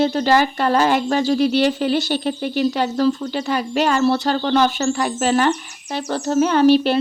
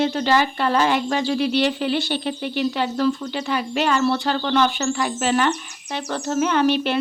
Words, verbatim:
যেহেতু dark colour একবার যদি দিয়ে ফেলি সেক্ষেত্রে কিন্তু একদম ফুটে থাকবে আর মোছার কোনো অপশন থাকবে না। তাই প্রথমে আমি পেন